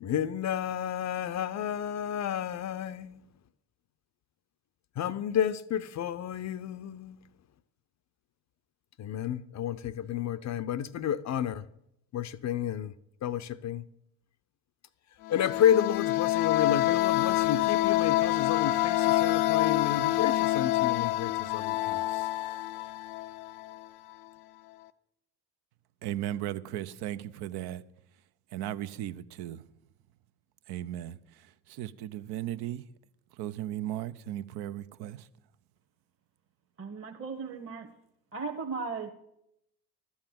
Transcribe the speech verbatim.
And I, I'm desperate for you. Amen. I won't take up any more time, but it's been an honor worshiping and fellowshipping. And I pray the Lord's blessing over your life. May the Lord bless you and keep you. May He cause His loving face to shine upon you. May He be gracious unto you and may He grant His loving peace. Amen, Brother Chris. Thank you for that. And I receive it too. Amen. Sister Divinity, closing remarks, any prayer requests? Um, my closing remarks, I have put my